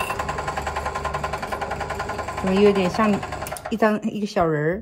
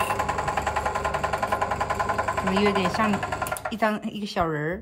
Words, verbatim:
怎么有点像一张一个小人儿？